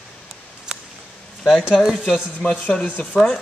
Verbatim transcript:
Back tires just as much tread as the front.